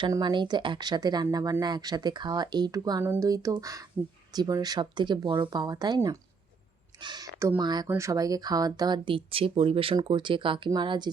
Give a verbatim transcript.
অনুষ্ঠান মানেই তো একসাথে রান্নাবান্না, একসাথে খাওয়া, এইটুকু আনন্দই তো জীবনের সবথেকে বড় পাওয়া, তাই না? তো মা এখন সবাইকে খাবার দাবার দিচ্ছে, পরিবেশন করছে। কাকিমারা যে